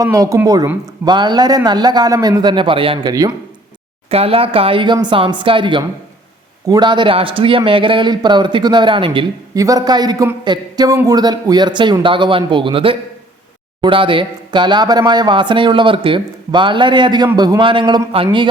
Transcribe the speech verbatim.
നോക്കുമ്പോഴും വളരെ നല്ല കാലം എന്ന് തന്നെ പറയാൻ കഴിയും. കല, കായികം, സാംസ്കാരികം കൂടാതെ രാഷ്ട്രീയ മേഖലകളിൽ പ്രവർത്തിക്കുന്നവരാണെങ്കിൽ ഇവർക്കായിരിക്കും ഏറ്റവും കൂടുതൽ ഉയർച്ചയുണ്ടാകുവാൻ പോകുന്നത്. കൂടാതെ കലാപരമായ വാസനയുള്ളവർക്ക് വളരെയധികം ബഹുമാനങ്ങളും അംഗീകാരങ്ങളും